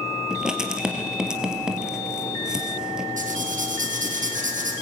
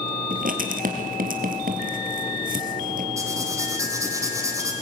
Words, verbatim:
(no speech)